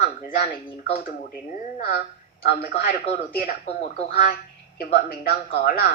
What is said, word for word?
khoảng thời gian để nhìn câu từ một đến uh, uh, mình có hai được câu đầu tiên ạ, câu một, câu hai thì bọn mình đang có là